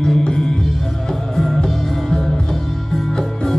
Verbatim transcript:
(no speech)